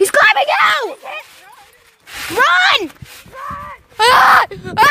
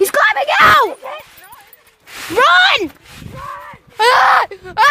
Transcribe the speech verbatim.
He's climbing out! Run! Run! Ah! Ah!